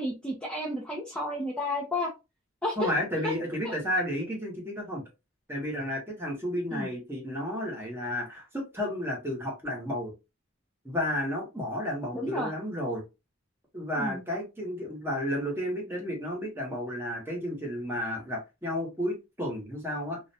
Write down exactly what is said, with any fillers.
thì, thì các em được thánh soi người ta quá. Không phải, tại vì chị biết tại sao để cái chi tiết đó không? Tại vì rằng là cái thằng Subin này ừ. thì nó lại là xuất thân là từ học đàn bầu và nó bỏ đàn bầu từ lắm rồi. Và ừ. cái và lần đầu tiên biết đến việc nó biết đàn bầu là cái chương trình mà gặp nhau cuối tuần hay sao á,